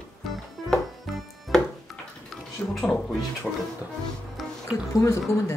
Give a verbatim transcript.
십오천 없고 이십초밖에 없다. 그 보면서 끄면 돼.